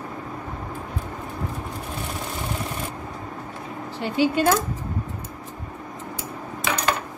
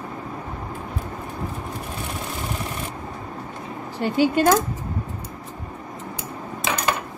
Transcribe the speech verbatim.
شايفين كده؟